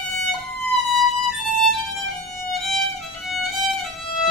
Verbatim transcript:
(no speech)